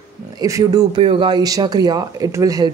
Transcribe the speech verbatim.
If you do Upayoga Isha Kriya, it will help